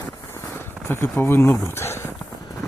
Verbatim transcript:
Так і повинно бути.